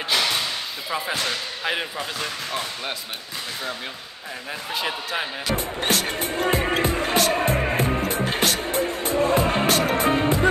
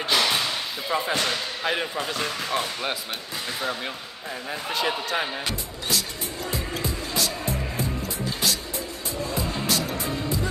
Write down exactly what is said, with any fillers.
The professor. How you doing, professor? Oh, blessed, man. Thanks for having me on. All right, man. Appreciate the time, man.